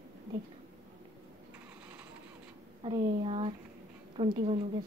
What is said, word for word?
देख, अरे यार ट्वेंटी वन हो गया।